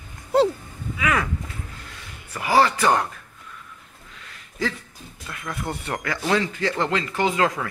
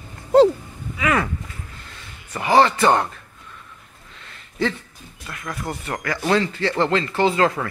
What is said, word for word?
Oh, mm. It's a hot dog. It. I forgot to close the door. Yeah, wind. Yeah, well, wind. Close the door for me.